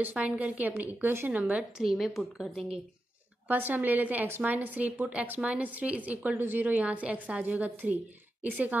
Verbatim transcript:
Find करके अपनी equation number three में पुट कर देंगे। फर्स्ट हम ले लेते हैं x minus three, put x minus three is equal to zero, यहाँ से एक्स आ जाएगा थ्री, इसे